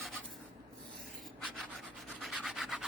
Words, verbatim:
(no speech)